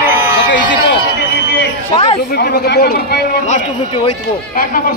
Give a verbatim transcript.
Okay, easy po. Second two fifty magka-board. Last two fifty, wait po.